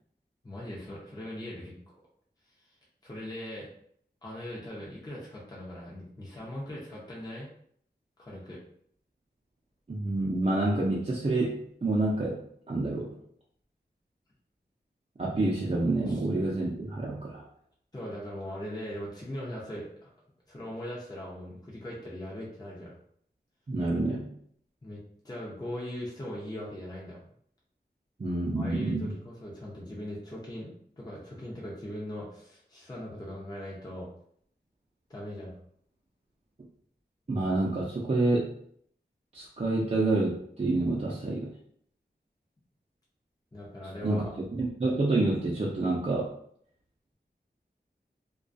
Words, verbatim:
マジでそれ、それがリアル結構。それで、あの夜多分いくら使ったのかな？ に、さんまんくらい使ったんじゃない？軽く。うん、まあなんかめっちゃそれ、もうなんか、なんだろう。アピールしてたもんね。もう俺が全部払うから。そう、だからもうあれで、でも次の日朝、それを思い出したら、もう振り返ったらやべえってなるじゃん。なるね。めっちゃ豪遊してもいいわけじゃないんだもん。うん、ああいう時こそちゃんと自分で貯金とか、貯金とか自分の資産のこと考えないとダメじゃん。まあなんかそこで使いたがるっていうのもダサいよね。だからあれなんか、は、やったことによってちょっとなんか、